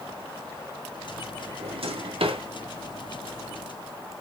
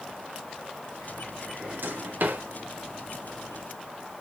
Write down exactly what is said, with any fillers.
(no speech)